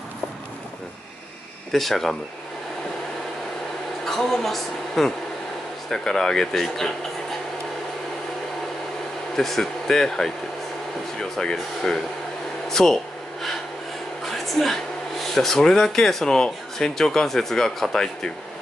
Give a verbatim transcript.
うん、でしゃがむ。顔はまっすぐ。うん。下から上げていく。で吸って吐いてです。お尻を下げる。そう。これつらい。じゃそれだけその仙腸関節が硬いっていう。